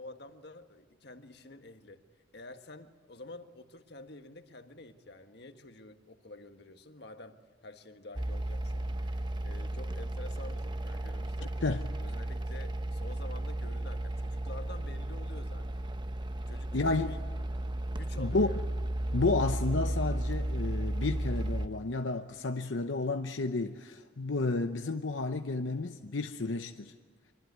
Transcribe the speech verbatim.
o adam da kendi işinin ehli. Eğer sen o zaman otur kendi evinde kendine eğit yani. Niye çocuğu okula gönderiyorsun? Madem her şeye müdahil olacaksın. Ee, çok enteresan bir görmüştüm. Özellikle son zamanda görülen yani çocuklardan belli oluyor zaten. Çocuk yani, güç alıyor. Bu, bu aslında sadece e, bir kerede olan ya da kısa bir sürede olan bir şey değil. Bu, e, bizim bu hale gelmemiz bir süreçtir.